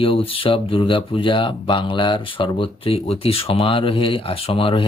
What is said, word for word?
প্রিয় উৎসব দুর্গাপূজা বাংলার সর্বত্রই অতি সমারোহে আর সমারোহে